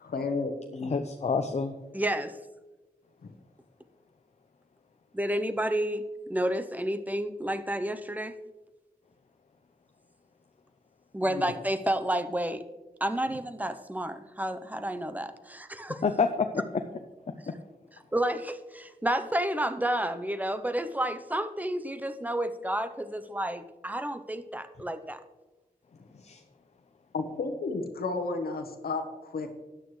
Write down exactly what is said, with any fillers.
clarity. That's awesome. Yes. Did anybody notice anything like that yesterday? Where like they felt like, wait, I'm not even that smart. How how do I know that? Like, not saying I'm dumb, you know, but it's like some things you just know it's God, because it's like, I don't think that like that. I think he's growing us up with